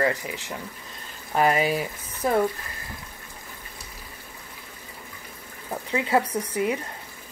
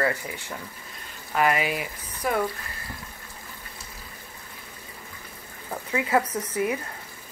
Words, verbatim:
rotation. I soak about three cups of seed